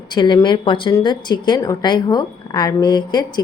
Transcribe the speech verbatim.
ছেলে মেয়ের পছন্দ চিকেন ওটাই হোক, আর মেয়েকে